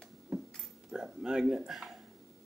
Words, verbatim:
Grab the magnet.